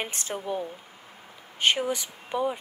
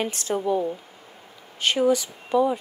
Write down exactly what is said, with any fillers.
against the wall. She was bored